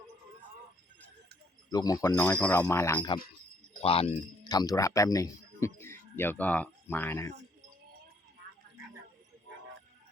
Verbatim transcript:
ลูกมงคลน้อยของเรามาหลังครับควานทำธุระแป๊บหนึ่ง เดี๋ยวก็มานะ